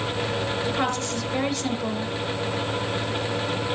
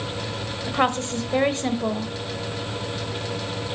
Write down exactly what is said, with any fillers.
The process is very simple.